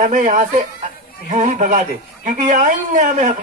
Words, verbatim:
हमें यहाँ से यूं ही भगा दे, क्योंकि ये आइन ने हमें